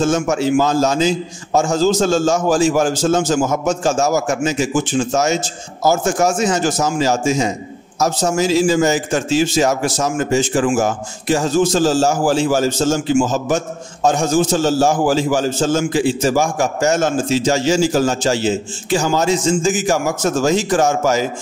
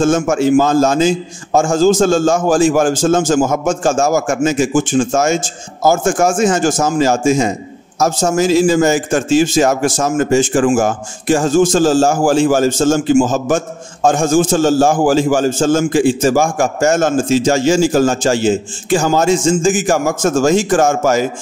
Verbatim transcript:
वसल्लम पर ईमान लाने और हजूर सल्लल्लाहु अलैहि वसल्लम से मोहब्बत का दावा करने के कुछ नताइज और तकाज़े हैं जो सामने आते हैं। अब सामीन, इन्हें मैं एक तरतीब से आपके सामने पेश करूँगा कि हजूर सल्लल्लाहु अलैहि वसल्लम की मोहब्बत और हजूर सल्लल्लाहु अलैहि वसल्लम के इत्तिबा का पहला नतीजा ये निकलना चाहिए कि हमारी ज़िंदगी का मकसद वही करार पाए